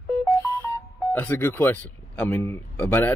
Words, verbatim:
That's a good question. I mean, but I,